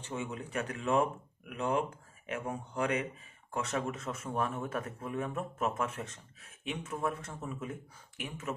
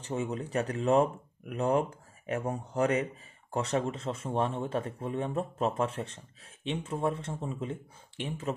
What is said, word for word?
ওই বলে যাতে লব লব এবং হরের কষাগুটা সবসময় ওয়ান হবে তাদেরকে বলবে আমরা প্রপার ফ্র্যাকশন। ইমপ্রপার ফ্র্যাকশন কোনগুলি? ইমপ্রপার